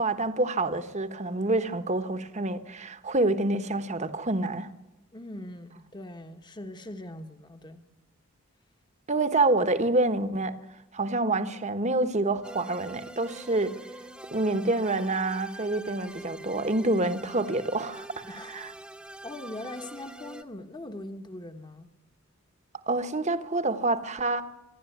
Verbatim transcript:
话，但不好的是可能日常沟通上面会有一点点小小的困难。嗯，对，是是这样子的，对。因为在我的医院里面，好像完全没有几个华人诶，都是缅甸人啊、菲律宾人比较多，印度人特别多。哦，原来新加坡那么那么多印度人吗？呃，新加坡的话，它